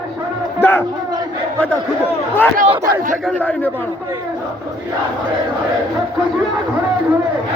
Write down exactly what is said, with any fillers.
দা কথা খুঁজে সেকেন্ড লাইনে বাড়া